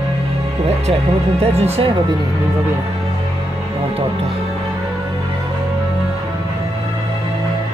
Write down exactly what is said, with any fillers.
Come, cioè, come punteggio in sé va bene, non va bene. novantotto.